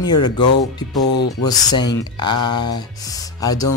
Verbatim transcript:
year ago, people was saying, uh, I don't